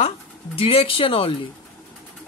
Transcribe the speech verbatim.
direction only.